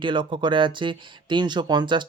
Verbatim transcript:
লক্ষ্য করে আছি তিনশো পঞ্চাশ